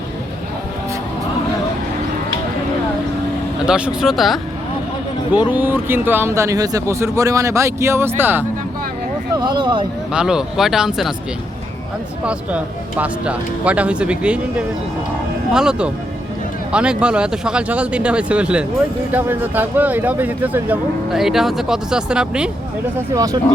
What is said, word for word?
দর্শক শ্রোতা, গরুর কিন্তু আমদানি হয়েছে প্রচুর পরিমাণে। ভাই কি অবস্থা? ভালো ভাই। ভালো। কয়টা আনছেন আজকে? পাঁচটা। পাঁচটা। কয়টা হয়েছে বিক্রি? ভালো তো, অনেক ভালো। এত সকাল সকাল তিনটা বেঁচে ফেললেন। ওই দুইটা পর্যন্ত থাকবো, এটাও বেশিতে চলে যাবো। এটা হচ্ছে কত চাচ্ছেন আপনি? এটা চাচ্ছি বাষট্টি।